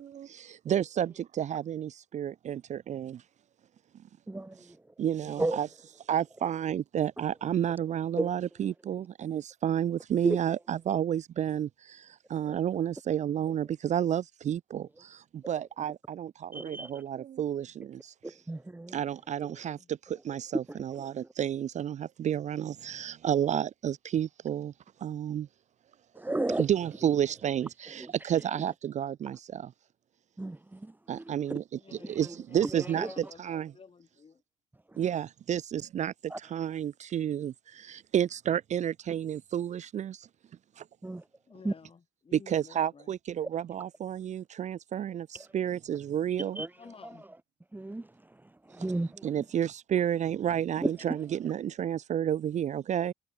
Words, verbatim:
They're subject to have any spirit enter in. You know, I I find that I, I'm not around a lot of people, and it's fine with me. I, I've always been, uh, I don't want to say a loner because I love people, but I, I don't tolerate a whole lot of foolishness. I don't I don't have to put myself in a lot of things. I don't have to be around a, a lot of people um, doing foolish things because I have to guard myself. I, I mean, it, it's this is not the time. Yeah, this is not the time to en- start entertaining foolishness because how quick it'll rub off on you. Transferring of spirits is real. And if your spirit ain't right, I ain't trying to get nothing transferred over here, okay?